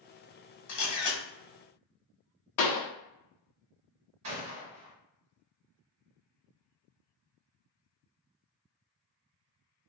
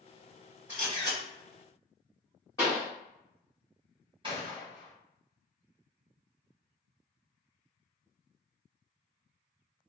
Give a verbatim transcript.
(no speech)